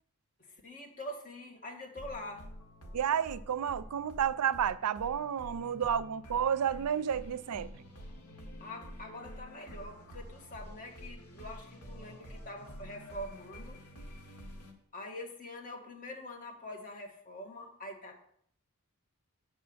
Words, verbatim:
Sim, tô sim, ainda tô lá. E aí, como, como tá o trabalho? Tá bom? Mudou alguma coisa? É do mesmo jeito de sempre? A- Agora tá melhor, porque tu sabe, né, que eu acho que tu lembra que tava reformando. Aí esse ano é o primeiro ano após a reforma, aí tá